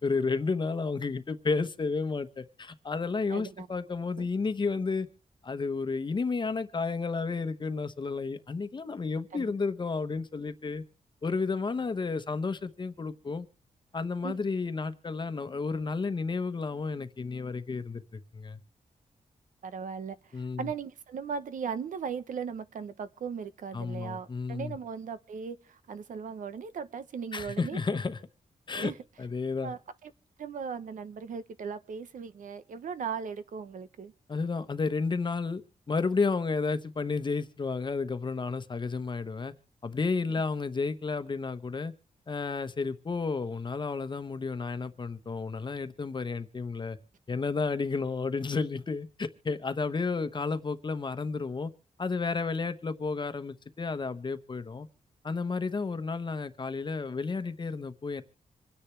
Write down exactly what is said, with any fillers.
ஒரு ரெண்டு நாள் அவங்க கிட்ட பேசவே மாட்டேன். அதெல்லாம் யோசிச்சு கண்டிப்பா. பார்க்கும்போது, இன்னைக்கு வந்து அது ஒரு இனிமையான காயங்களாவே இருக்குன்னு நான் சொல்லலாம். எ அன்னைக்கெல்லாம் நம்ம எப்படி கண் இருந்திருக்கோம் அப்படின்னு சொல்லிட்டு, ஒரு விதமான அது சந்தோஷத்தையும் குடுக்கும். அந்த ம். மாதிரி நாட்கள்லாம் ந ஒரு நல்ல நினைவுகளாவும் எனக்கு இன்னைய வரைக்கும் இருந்துட்டு இருக்குங்க. பரவால்ல. ஆனா ம். நீங்க சொன்ன மாதிரி அந்த வயதுல நமக்கு அந்த பக்குவம் இருக்காது ஆமா. இல்லையா? உடனே ம். நம்ம வந்து அப்படியே அது சொல்லுவாங்க, "உடனே தொட்டா சிணுங்கி உடனே" அ அதேதான். அப்ப எப்படி திரும்ப அந்த நண்பர்கள் கிட்டலாம் பேசுவீங்க? எவ்வளோ நாள் எடுக்கும் உங்களுக்கு? அதுதான். அந்த ரெண்டு நாள் மறுபடியும் அவங்க ஏதாச்சும் பண்ணி ஜெயிச்சுருவாங்க. அதுக்கப்புறம் நானும் சகஜமாயிடுவேன். அப்படியே இல்ல ம். அவங்க ஜெயிக்கல அப்படின்னா கூட, அ "சரி போ! உன்னால அவ்வளோதான் முடியும். நான் என்ன பண்ணட்டும்? உன்னெல்லாம் எடுத்தேன் பாரு என் டீம்ல. என்ன தான் அடிக்கணும்." அப்படின்னு சொல்லிட்டு அத அப்படியே காலப்போக்குல மறந்துருவோம். அது வேற விளையாட்டுல போக ஆரம்பிச்சுட்டு, அது அப்படியே போயிடும். அந்த மாரி தான் ஒரு நாள் நாங்க காலையில விளையாடிட்டே இருந்தப்போ